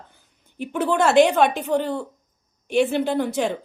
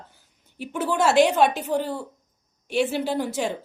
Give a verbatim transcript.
ఇప్పుడు కూడా అదే ఫార్టీ ఫోర్ ఏజ్ లిమిట్ అని ఉంచారు.